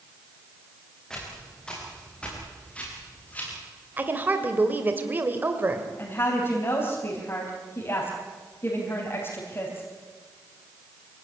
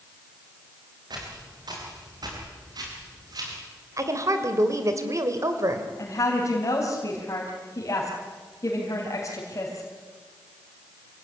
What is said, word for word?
I can hardly believe it's really over. And how did you know, sweetheart? He asked, giving her an extra kiss.